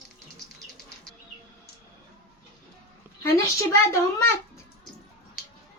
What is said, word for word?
هنحشي بقى دهمت